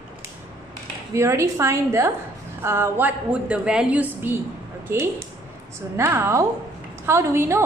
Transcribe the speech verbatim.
We already find the uh, what would the values be. Okay, so now how do we know?